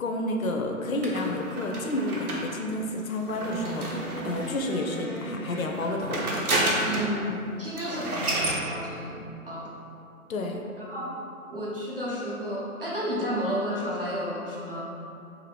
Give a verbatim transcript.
供那个可以让游客进入那个清真寺参观的时候，呃，确实也是还还得要包个头。嗯，清真寺啊。对。然后我去的时候，哎，那你在摩洛哥的时候还有什么